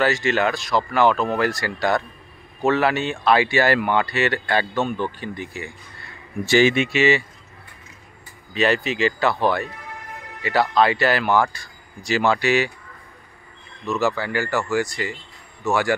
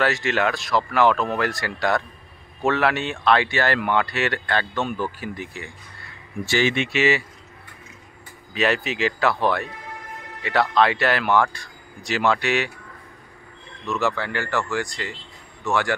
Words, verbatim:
authorised dealer Swapna automobile centre Kalyani ITI মাঠের একদম দক্ষিণ দিকে, যেই দিকে ভিআইপি গেটটা হয় এটা আইটিআই মাঠ, যে মাঠে দুর্গা প্যান্ডেলটা হয়েছে দু হাজার